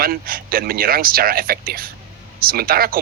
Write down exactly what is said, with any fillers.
dan menyerang secara efektif. Sementara